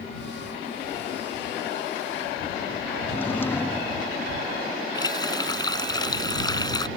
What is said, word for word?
(no speech)